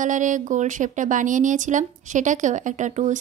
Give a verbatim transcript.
কালারের গোল শেপটা বানিয়ে নিয়েছিলাম সেটাকেও একটা টুলস